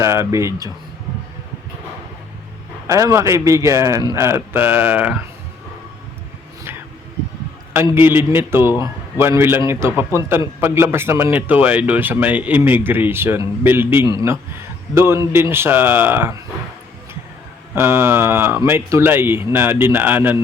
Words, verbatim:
sa video. Ayan mga kaibigan, at uh, ang gilid nito, one way lang ito, papunta, paglabas naman nito ay doon sa may immigration building, no? Doon din sa uh, may tulay na dinaanan